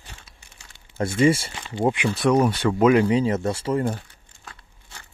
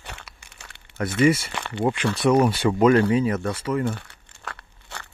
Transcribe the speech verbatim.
А здесь, в общем целом, все более-менее достойно.